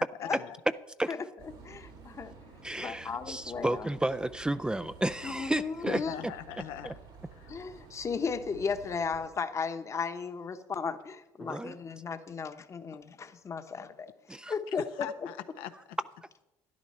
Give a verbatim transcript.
Spoken well. by a true grandma. She hinted yesterday. I was like, I didn't, I didn't even respond. I'm like, right. mm-mm, not, no, mm-mm, it's my Saturday.